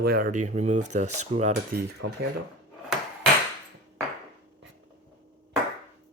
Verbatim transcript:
The way I already removed the screw out of the pump handle.